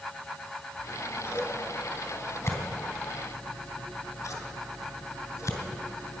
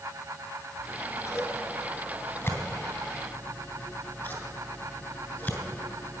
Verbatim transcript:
(no speech)